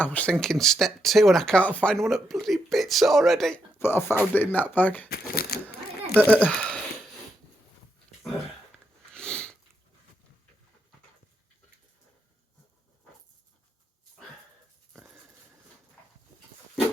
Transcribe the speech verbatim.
I was thinking step two and I can't find one at bloody Bits already. But I found it in that bag. Uh,